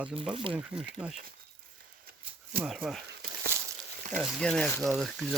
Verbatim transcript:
Bak bakayım şunun üstüne aç. Var var. Evet gene yakaladık güzel.